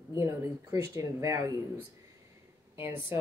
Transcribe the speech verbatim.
you know, the Christian values. And so